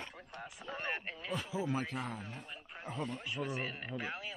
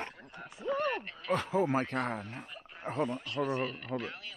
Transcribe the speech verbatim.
with us on that initial. Oh my God! Hold on, hold on, hold on.